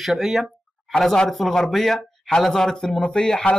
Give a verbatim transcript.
الشرقيه، حاله ظهرت في الغربيه، حاله ظهرت في المنوفيه، حاله